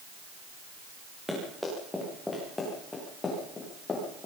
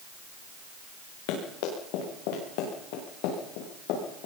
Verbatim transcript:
(no speech)